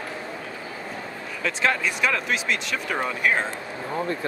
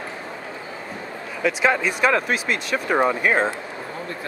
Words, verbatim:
It's got, he's got a three-speed shifter on here.